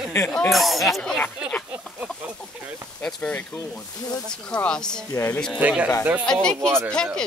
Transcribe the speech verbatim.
That's very cool one. Let's cross. Yeah, let's they got, they're full I think of water, he's pecking.